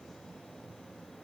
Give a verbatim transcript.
(no speech)